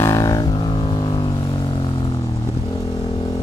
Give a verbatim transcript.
(no speech)